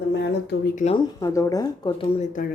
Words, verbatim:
அதை மேலே தூவிக்கலாம். அதோட கொத்தமல்லி தழை